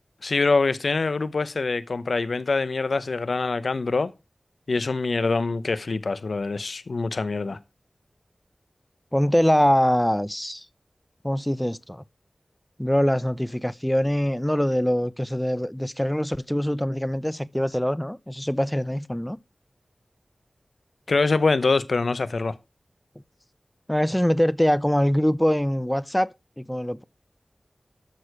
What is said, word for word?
Sí, bro, porque estoy en el grupo este de compra y venta de mierdas de Gran Alacant, bro. Y es un mierdón que flipas, brother. Es mucha mierda. Ponte las, ¿cómo se dice esto? Bro, las notificaciones, no lo de lo que se de- descargan los archivos automáticamente, desactívatelo, ¿no? Eso se puede hacer en iPhone, ¿no? Creo que se pueden todos, pero no sé hacerlo. Ah, eso es meterte a como al grupo en WhatsApp y como lo